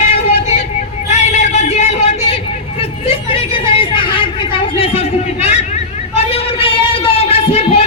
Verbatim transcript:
होती, कहीं मेरे को जेल होती, किस तरीके से इसका हाथ पिता उसने सब कुछ पिटा, अभी उनका एक दो का सिर्फ